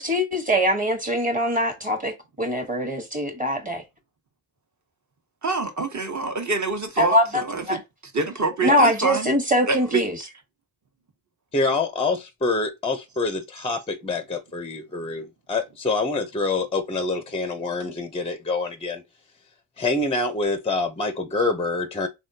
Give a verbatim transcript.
Tuesday. I'm answering it on that topic whenever it is to that day. Oh, okay. Well, again, it was a thought. I love so if it's inappropriate, no, I just fine. am so that confused. Here, I'll I'll spur I'll spur the topic back up for you, Haru. I, so I want to throw open a little can of worms and get it going again. Hanging out with uh, Michael Gerber turned